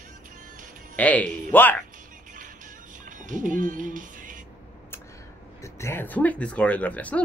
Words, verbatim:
Hey, what? Ooh. The dance. Who make this choreography?